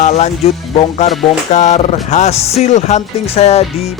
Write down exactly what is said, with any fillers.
Lanjut bongkar-bongkar hasil hunting saya di